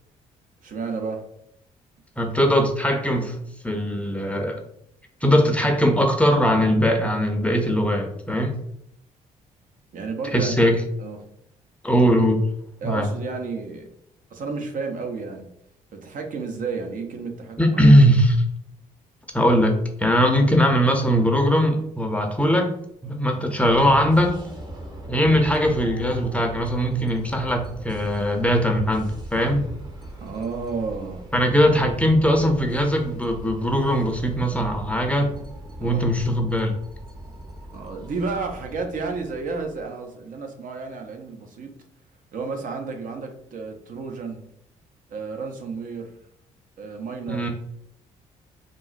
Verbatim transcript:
اشمعنى بقى؟ فبتقدر تتحكم في ال تقدر تتحكم أكتر عن الباقي عن بقية اللغات، فاهم؟ يعني برضو تحس يعني. هيك. اه. قول قول يعني معاك. اقصد يعني، اصل انا مش فاهم قوي يعني، بتتحكم ازاي؟ يعني ايه كلمة تحكم عامة؟ هقول لك، يعني أنا ممكن أعمل مثلا بروجرام وأبعته لك لما أنت تشغله عندك، يعمل حاجة في الجهاز بتاعك. يعني مثلا ممكن يمسح لك آه، داتا من عندك، فاهم؟ اه. فأنا كده اتحكمت أصلا في جهازك ب- ببروجرام بسيط مثلا أو حاجة، وأنت اه. مش واخد بالك. اه دي بقى حاجات يعني زيها زي انا اللي انا اسمعه يعني على العلم البسيط، اللي هو مثلا عندك يبقى عندك ت- تروجان، آه رانسوم وير، آه ماينر. مم.